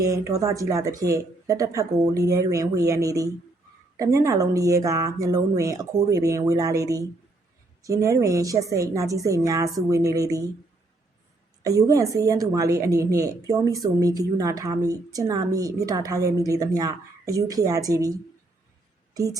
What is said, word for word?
ဒေါသကြီးလာသဖြင့်လက်တစ်ဖက်ကိုလီထဲတွင်ဝှေ့ရနေသည်တမျက်နှာလုံးလီရဲကမျက်လုံးတွင်အခိုးတွေပင်ဝေလာလေသည်ရင်ထဲတွင်ရှက်စိတ်နာကြီးစိတ်များစုဝေနေလေသည်အယုခံဆေးရန်သူမလေးအနေနှင့်ပြောမိဆိုမိဂယုဏထားမိကျင်နာမိမေတ္တာထားခဲ့မိလေသမျှအယုဖြစ်ရကြပြီဒီ